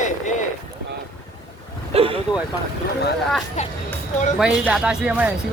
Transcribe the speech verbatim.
ભાઈ દાતાશ્રી અમે